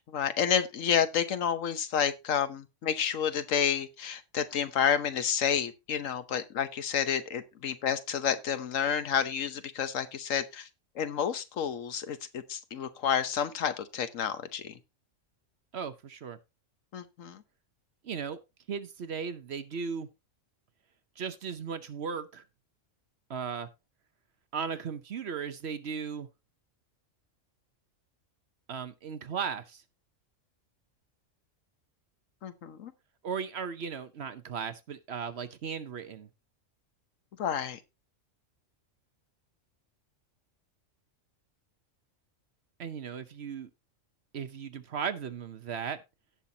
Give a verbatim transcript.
Right, and if yeah, they can always, like, um, make sure that they that the environment is safe, you know, but like you said, it it'd be best to let them learn how to use it because like you said, in most schools, it's it's it requires some type of technology. Oh, for sure. Mhm. You know, kids today, they do just as much work, uh, on a computer as they do, um, in class. Mhm. Or y or, you know, not in class, but, uh, like, handwritten. Right. And, you know, if you if you deprive them of that